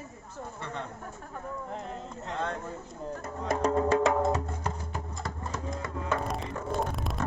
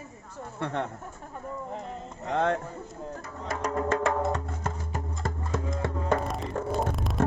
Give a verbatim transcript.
はい。